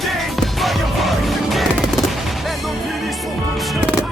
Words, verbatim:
(no speech)